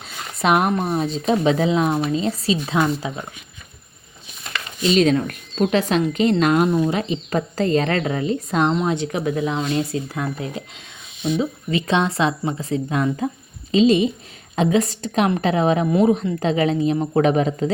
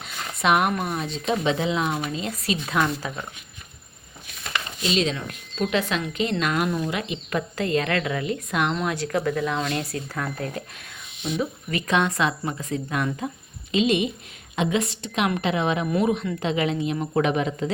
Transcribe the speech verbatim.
ಸಾಮಾಜಿಕ ಬದಲಾವಣೆಯ ಸಿದ್ಧಾಂತಗಳು ಇಲ್ಲಿದೆ ನೋಡಿ. ಪುಟ ಸಂಖ್ಯೆ ನಾನ್ನೂರ ಇಪ್ಪತ್ತ ಎರಡರಲ್ಲಿ ಸಾಮಾಜಿಕ ಬದಲಾವಣೆಯ ಸಿದ್ಧಾಂತ ಇದೆ, ಒಂದು ವಿಕಾಸಾತ್ಮಕ ಸಿದ್ಧಾಂತ. ಇಲ್ಲಿ ಅಗಸ್ಟ್ ಕಾಮ್ಟರವರ ಮೂರು ಹಂತಗಳ ನಿಯಮ ಕೂಡ ಬರುತ್ತದೆ.